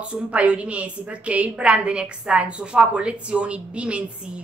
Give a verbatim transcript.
su un paio di mesi, perché il brand in Extenso fa collezioni bimensili